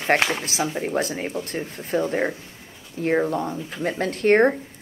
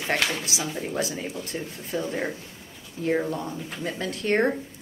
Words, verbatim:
affected if somebody wasn't able to fulfill their year-long commitment here.